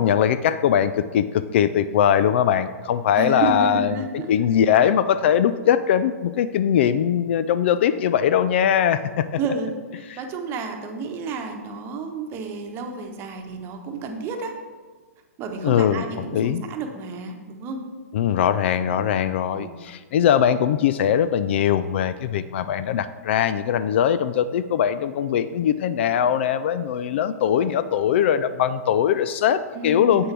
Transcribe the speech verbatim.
Nhận là cái cách của bạn cực kỳ, cực kỳ tuyệt vời luôn á bạn. Không phải là cái chuyện dễ mà có thể đúc kết ra được một cái kinh nghiệm, ơ, trong giao tiếp như vậy đâu nha. Ừ, nói chung là tớ nghĩ là nó về lâu về dài thì nó cũng cần thiết á, bởi vì không phải Ừ, ai mình cũng hợp suôn lý. sẻ được mà, đúng không? Ừm, rõ ràng, rõ ràng rồi. Nãy giờ bạn cũng chia sẻ rất là nhiều về cái việc mà bạn đã đặt ra những cái ranh giới trong giao tiếp của bạn trong công việc nó như thế nào nè, với người lớn tuổi, nhỏ tuổi, rồi đồng bằng tuổi, rồi sếp các kiểu luôn. Ừm.